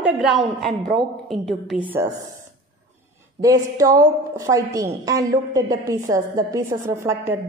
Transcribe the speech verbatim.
the ground and broke into pieces. They stopped fighting and looked at the pieces. The pieces reflected